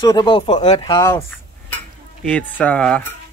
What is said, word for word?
suitable for earth house. It's uh,